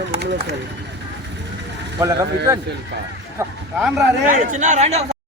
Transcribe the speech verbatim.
వాళ్ళ